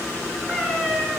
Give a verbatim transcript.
(no speech)